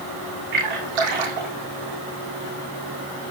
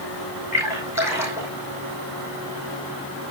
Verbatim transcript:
(no speech)